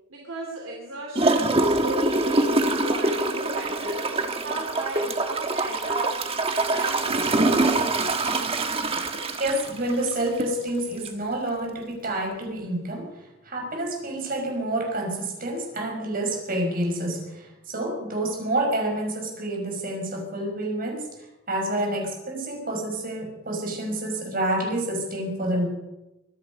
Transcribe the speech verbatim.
Because exhaustion usually leads to corrective action, not by ignoring the entire situation. Yes, when the self-esteem is no longer to be tied to the income, happiness feels like a more consistent and less fragile. So those small elements just create the sense of fulfillment, as well expensive possessive possessions is rarely sustained for the